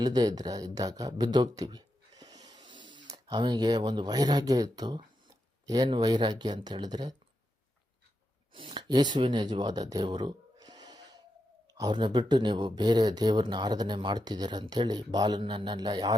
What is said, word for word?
ಇಲ್ಲದೇ ಇದ್ದರೆ ಇದ್ದಾಗ ಬಿದ್ದೋಗ್ತೀವಿ. ಅವನಿಗೆ ಒಂದು ವೈರಾಗ್ಯ ಇತ್ತು. ಏನು ವೈರಾಗ್ಯ ಅಂತ ಹೇಳಿದ್ರೆ, ಯೇಸುವಿನ ನಿಜವಾದ ದೇವರು, ಅವ್ರನ್ನ ಬಿಟ್ಟು ನೀವು ಬೇರೆ ದೇವ್ರನ್ನ ಆರಾಧನೆ ಮಾಡ್ತಿದ್ದೀರ ಅಂಥೇಳಿ ಬಾಲನನ್ನೆಲ್ಲ ಯಾರು